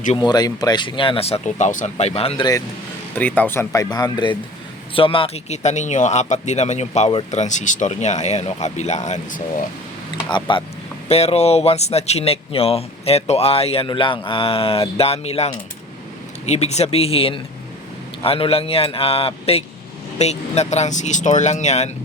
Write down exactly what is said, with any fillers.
Medyo mura yung presyo niya, nasa two thousand five hundred, three thousand five hundred. So makikita ninyo, apat din naman yung power transistor niya. Ayan o, kabilaan. So apat. Pero once na chinek nyo, eto ay ano lang, uh, dami lang. Ibig sabihin, ano lang yan, uh, fake, fake na transistor lang yan.